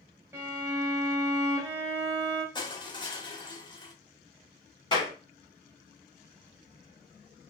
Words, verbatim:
(no speech)